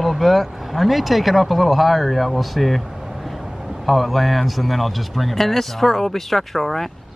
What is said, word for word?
A little bit. I may take it up a little higher yet. We'll see how it lands, and then I'll just bring it back. And this is for O B structural, right?